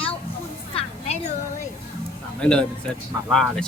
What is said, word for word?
แล้วคุณสั่งได้เลยสั่งได้เลยเป็นเซตหม่าล่าเลย